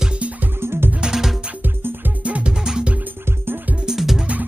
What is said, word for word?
(no speech)